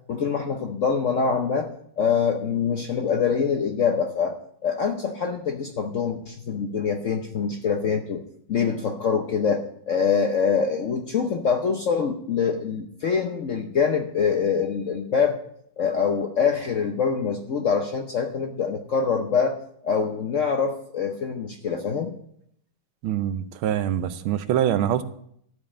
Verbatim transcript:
وطول ما إحنا في الضلمة نوعًا ما آآ مش هنبقى داريين الإجابة، فأنسب حل أنت تجيس نبضهم، تشوف الدنيا فين، تشوف المشكلة فين، أنتم ليه بتفكّروا كده، آآ آآ وتشوف أنت هتوصل ل لفين للجانب آآ ال الباب آآ أو آخر الباب المسدود علشان ساعتها نبدأ نقرر بقى أو نعرف آآ فين المشكلة، فاهم؟ إمم، فاهم، بس المشكلة يعني هاوص